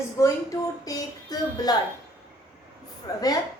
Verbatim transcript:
is going to take the blood. Where?